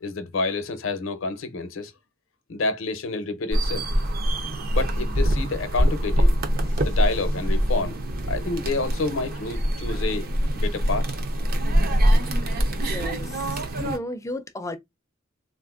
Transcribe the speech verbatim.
is that violations has no consequences, that relation will repeat itself. But if they see the accountability, the dialogue and reform, I think they also might loo- choose a better path. Yes. You know, youth